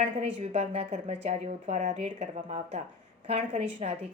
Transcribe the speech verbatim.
ખાણ ખનીજ વિભાગના કર્મચારીઓ દ્વારા રેડ કરવામાં આવતા ખાણ ખનીજના અધિકારીઓ